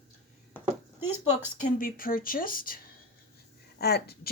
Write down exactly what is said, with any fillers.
These books can be purchased at